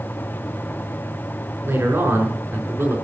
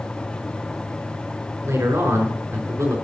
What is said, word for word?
Later on, at the Willow